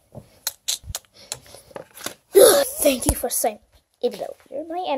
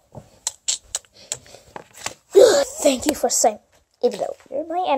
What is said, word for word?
Thank you for saying, even though you're my enemy.